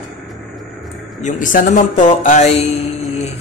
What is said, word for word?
Yung isa naman po ay